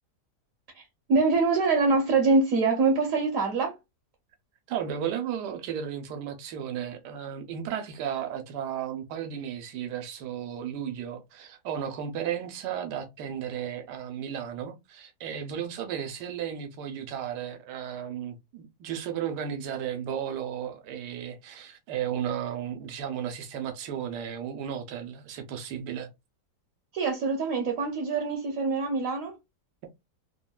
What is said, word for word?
Benvenuto nella nostra agenzia, come posso aiutarla? Salve, volevo chiedere un'informazione. Eh, in pratica, eh, tra un paio di mesi, verso luglio, ho una conferenza da attendere a Milano e volevo sapere se lei mi può aiutare, ehm, giusto per organizzare il volo e, e una, un- diciamo, una sistemazione, un, un hotel, se possibile. Sì, assolutamente. Quanti giorni si fermerà a Milano?